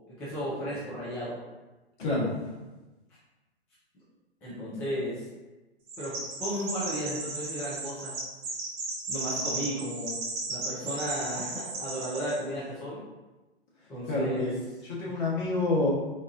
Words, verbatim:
queso fresco rallado. Claro. Entonces, pero por un par de días, entonces no hice gran cosa. Nomás comí como la persona adoradora de comida que soy. Entonces, claro, yo tengo un amigo